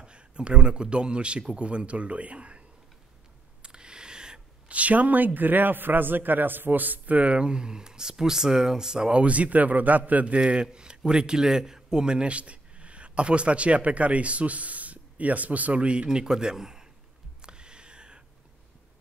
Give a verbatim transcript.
împreună cu Domnul și cu cuvântul Lui. Cea mai grea frază care a fost uh, spusă sau auzită vreodată de urechile omenești a fost aceea pe care Iisus i-a spus-o lui Nicodem.